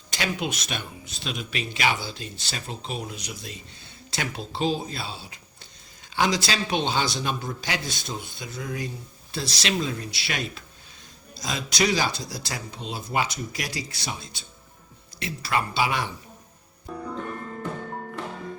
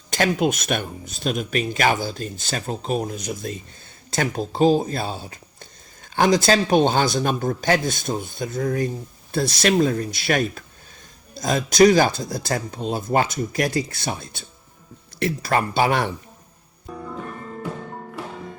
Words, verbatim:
temple stones that have been gathered in several corners of the temple courtyard. And the temple has a number of pedestals that are in that are similar in shape uh, to that at the temple of Watu Gedik site in Prambanan.